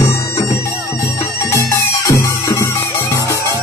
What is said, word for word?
(no speech)